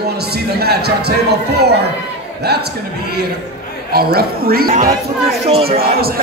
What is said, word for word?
Want to see the match on table four. That's going to be a referee. That's with the shoulder.